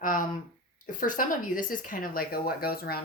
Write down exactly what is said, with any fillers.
Um, for some of you, this is kind of like a what goes around